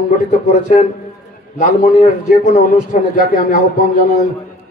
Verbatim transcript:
সংগঠিত করেছেন। লালমনিরহাট যে কোনো অনুষ্ঠানে যাকে আমি আহ্বান জানাই